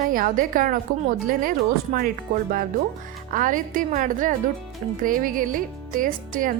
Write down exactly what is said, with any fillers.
ಯಾವುದೇ ಕಾರಣಕ್ಕೂ ಮೊದಲೇ ರೋಸ್ಟ್ ಮಾಡಿ ಇಟ್ಕೊಳ್ಬಾರ್ದು. ಆ ರೀತಿ ಮಾಡಿದ್ರೆ ಅದು ಗ್ರೇವಿಗೆಲ್ಲಿ ಟೇಸ್ಟಿ